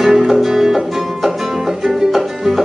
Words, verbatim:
(no speech)